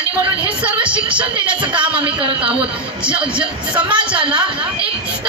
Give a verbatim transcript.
आणि म्हणून हे सर्व शिक्षण देण्याचं काम आम्ही करत आहोत. समाजाला एक